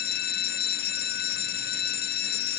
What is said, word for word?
(no speech)